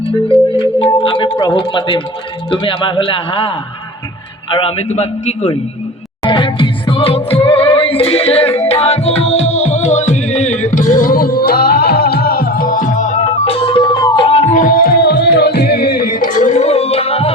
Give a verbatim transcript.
আমি প্ৰভুক মাতিম, তুমি আমাৰ ঘৰলৈ আহা আৰু আমি তোমাক কি কৰিম।